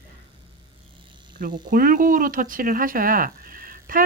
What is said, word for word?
그리고 골고루 터치를 하셔야